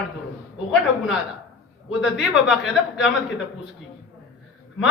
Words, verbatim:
او غټه ګناه ده او د دې په باقاعده په قیامت کې تپوس کیږي